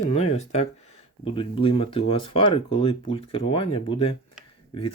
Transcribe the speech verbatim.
Ну і ось так будуть блимати у вас фари, коли пульт керування буде відкритий.